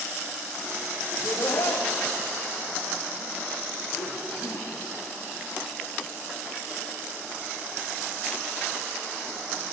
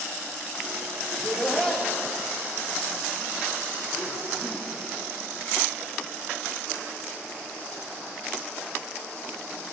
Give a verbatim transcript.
(no speech)